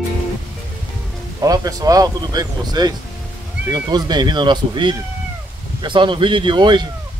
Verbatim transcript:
Olá pessoal, tudo bem com vocês? Sejam todos bem-vindos ao nosso vídeo. Pessoal, no vídeo de hoje